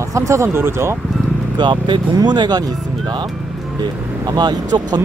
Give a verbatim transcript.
삼 차선 도로죠. 그 앞에 동문회관이 있습니다. 예, 아마 이쪽 건